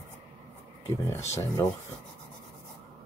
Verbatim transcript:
giving it a send off.